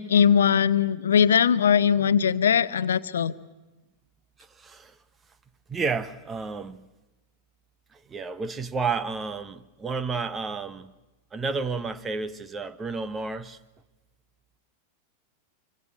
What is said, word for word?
in one rhythm or in one gender, and that's all. Yeah, um, yeah, which is why um, one of my um, another one of my favorites is uh, Bruno Mars.